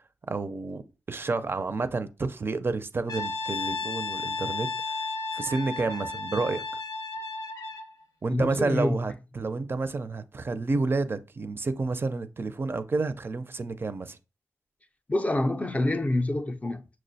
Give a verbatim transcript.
او الشخص او عامة الطفل يقدر يستخدم التليفون والانترنت في سن كام مثلا برأيك؟ وانت بص مثلا لو يعني هت لو انت مثلا هتخليه ولادك يمسكوا مثلا التليفون او كده، هتخليهم في سن كام مثلا؟ بص انا ممكن اخليهم يمسكوا التليفونات.